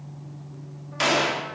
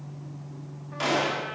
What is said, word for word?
(no speech)